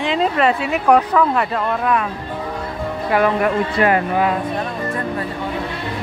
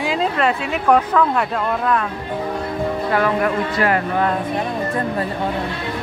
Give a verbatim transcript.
Ini sebelah sini kosong, nggak ada orang. Kalau nggak hujan, wah sekarang hujan banyak orang.